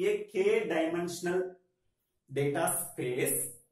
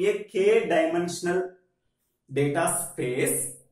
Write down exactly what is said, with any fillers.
a k dimensional data space